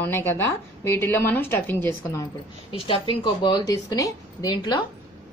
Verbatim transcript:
ఉన్నాయి కదా, వీటిల్లో మనం స్టఫింగ్ చేసుకుందాం. ఇప్పుడు ఈ స్టఫింగ్ ఒక బౌల్ తీసుకుని దీంట్లో